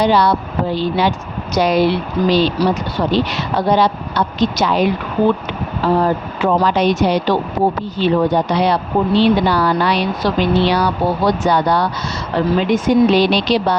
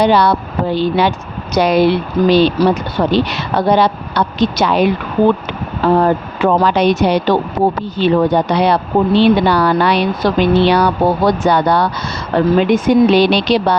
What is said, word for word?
अगर आप inner child में मतलब सॉरी अगर आप आपकी चाइल्डहुड ट्रॉमाटाइज है तो वो भी हील हो जाता है। आपको नींद ना आना, इंसोम्निया बहुत ज़्यादा मेडिसिन लेने के बाद